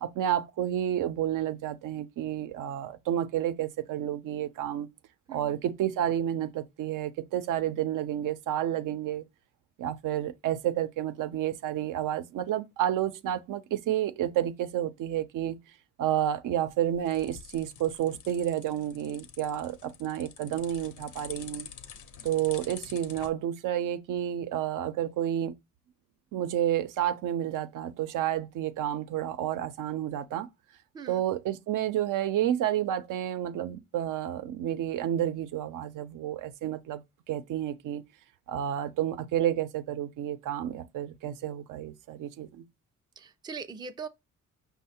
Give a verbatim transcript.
अपने आप को ही बोलने लग जाते हैं कि अ, तुम अकेले कैसे कर लोगी ये काम और हुँ। कितनी सारी मेहनत लगती है, कितने सारे दिन लगेंगे, साल लगेंगे या फिर ऐसे करके मतलब ये सारी आवाज़ मतलब आलोचनात्मक इसी तरीके से होती है कि अ, या फिर मैं इस चीज़ को सोचते ही रह जाऊँगी या अपना एक कदम नहीं उठा पा रही हूँ। तो इस चीज़ में और दूसरा ये कि अ, अगर कोई मुझे साथ में मिल जाता तो शायद ये काम थोड़ा और आसान हो जाता। तो हुँ। इसमें जो है यही सारी बातें मतलब अ, मेरी अंदर की जो आवाज़ है वो ऐसे मतलब कहती हैं कि अ, तुम अकेले कैसे करोगी ये काम या फिर कैसे होगा ये सारी चीज़ें। चलिए ये तो